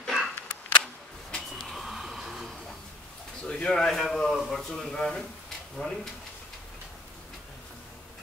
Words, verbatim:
So here I have a virtual environment running.